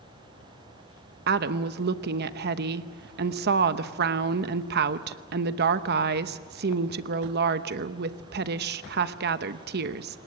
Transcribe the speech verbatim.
Adam was looking at Hetty and saw the frown and pout and the dark eyes seeming to grow larger with pettish, half-gathered tears.